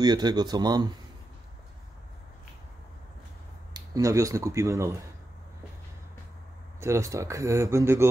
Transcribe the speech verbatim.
Tego co mam i na wiosnę kupimy nowe. Teraz tak, będę go